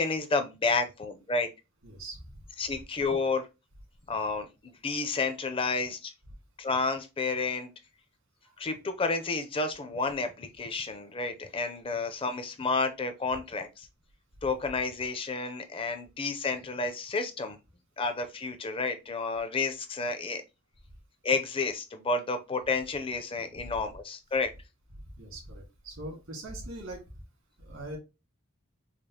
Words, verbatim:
is the backbone, right? Yes. Secure, uh, decentralized, transparent. Cryptocurrency is just one application, right? And uh, some smart uh, contracts, tokenization, and decentralized system are the future, right? Uh, risks uh, e- exist, but the potential is uh, enormous, correct? Yes, correct. So precisely like I